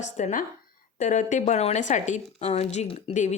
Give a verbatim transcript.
असतं ना, तर ते बनवण्यासाठी जी देवी